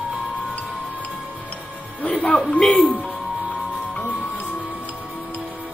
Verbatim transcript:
What about me?